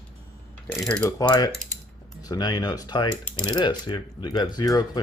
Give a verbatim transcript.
Okay, here go quiet. So now you know it's tight, and it is. So you've got zero clearance.